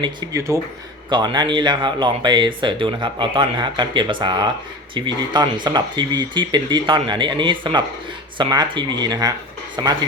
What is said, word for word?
ในคลิป YouTube ก่อนหน้านี้แล้วครับลองไปเสิร์ชดูนะครับอัลตันนะฮะการเปลี่ยนภาษาทีวีดิจิตอลสำหรับทีวีที่เป็นดิจิตอลอันนี้อันนี้สำหรับสมาร์ททีวีนะฮะสมาร์ทที